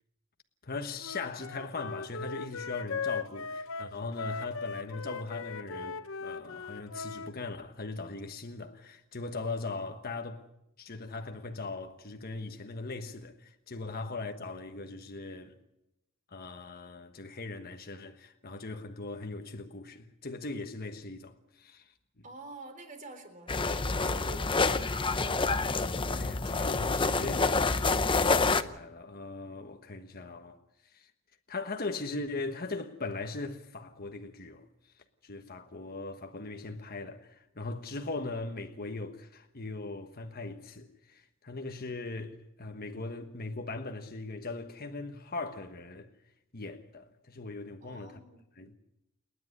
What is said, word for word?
他下肢瘫痪吧，所以他就一直需要人照顾。然后呢，他本来那个照顾他那个人，呃，好像辞职不干了，他就找了一个新的。结果找找找，大家都觉得他可能会找就是跟以前那个类似的。结果他后来找了一个就是，呃，这个黑人男生，然后就有很多很有趣的故事。这个这个也是类似一种。哦，那个叫什么？来了，呃，我看一下啊。他他这个其实他这个本来是法国的一个剧哦，是法国法国那边先拍的，然后之后呢，美国也有也有翻拍一次。他那个是呃美国的美国版本的是一个叫做 Kevin Hart 的人演的，但是我有点忘了他本哦，来。